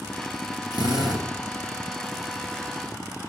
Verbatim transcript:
(no speech)